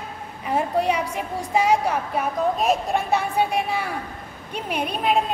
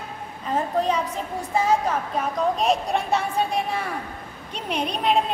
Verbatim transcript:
अगर कोई आपसे पूछता है तो आप क्या कहोगे? तुरंत आंसर देना कि मेरी मैडम ने